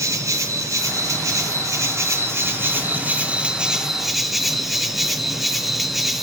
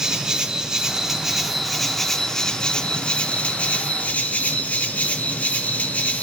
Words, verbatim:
(no speech)